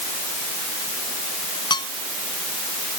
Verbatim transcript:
(no speech)